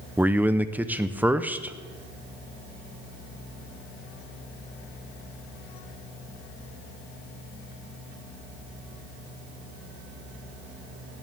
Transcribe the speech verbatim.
Were you in the kitchen first?